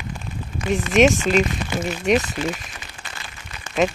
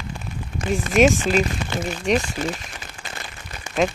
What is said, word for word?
Везде слив, везде слив.